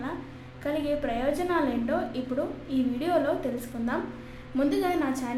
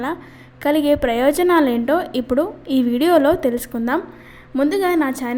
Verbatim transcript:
కలిగే ప్రయోజనాలు ఏంటో ఇప్పుడు ఈ వీడియోలో తెలుసుకుందాం. ముందుగా నా ఛానల్